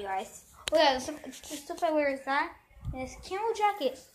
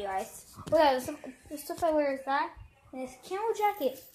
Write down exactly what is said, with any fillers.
Guys, look at this. Just stuff I wear is that and this camel jacket.